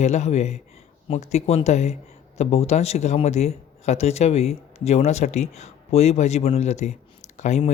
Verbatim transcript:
घ्यायला हवे आहे. मग ते कोणतं आहे? तर बहुतांश घरामध्ये रात्रीच्या वेळी जेवणासाठी पोळी भाजी बनवली जाते. काही